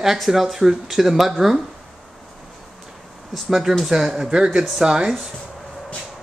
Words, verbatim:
Exit out through to the mudroom. This mudroom is a, a very good size.